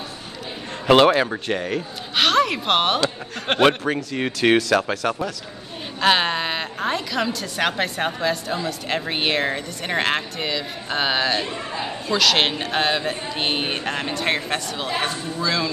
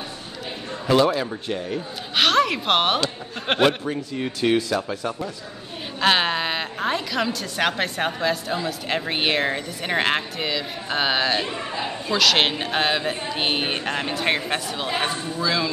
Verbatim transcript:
Hello, Amber J. Hi, Paul. What brings you to South by Southwest? Uh, I come to South by Southwest almost every year. This interactive uh, portion of the um, entire festival has grown